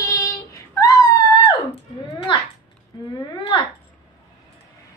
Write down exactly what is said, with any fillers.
Oh! Mwah! Mwah!